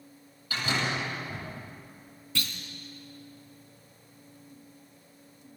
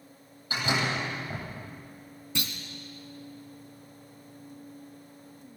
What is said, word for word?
(no speech)